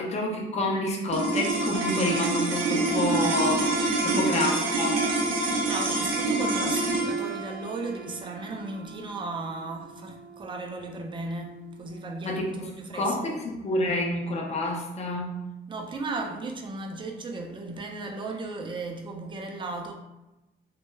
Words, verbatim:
Trovo che con gli Scottex comunque rimane un po' troppo, troppo grasso. No, tu quando la studi togli dall'olio devi stare almeno un minutino a far colare l'olio per bene, così va Ma via di tutto l'olio fresco. Scottex oppure in con la pasta? No, prima io c'ho un aggeggio che dipende dall'olio, è tipo bucherellato